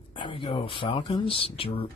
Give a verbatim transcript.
There we go, Falcons. Jer